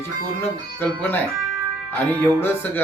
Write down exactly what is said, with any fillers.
पूर्ण कल्पना आहे आणि एवढं सगळं